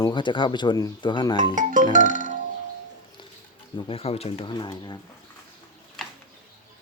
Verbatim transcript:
หนูเขาจะเข้าไปชนตัวข้างในนะครับหนูไม่เข้าไปชนตัวข้างในนะครับ